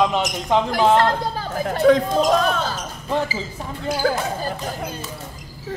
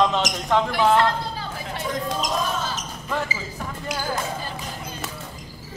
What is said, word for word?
啊，除衫啫嘛，除褲啊，佢係除衫啫。